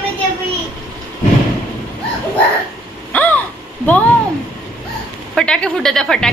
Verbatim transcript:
Bomb! फटाके फुटत आहे फटाके.